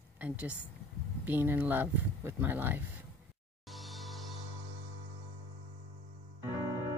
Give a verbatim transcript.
and just being in love with my life.